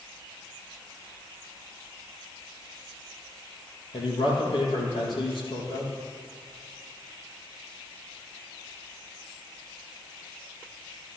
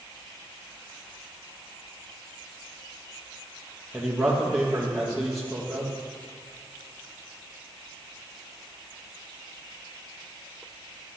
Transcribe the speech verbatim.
Have you brought the paper and pencil you spoke of?